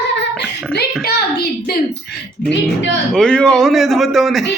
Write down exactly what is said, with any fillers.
ಬಿಟ್ಟೋಗಿದ್ದು ಅಯ್ಯೋ ಅವನು ಎದ್ದು ಬಂದವನೇ